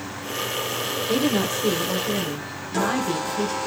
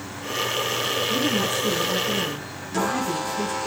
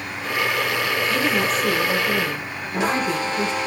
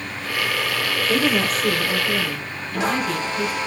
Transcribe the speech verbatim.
Internet speed okay. ninety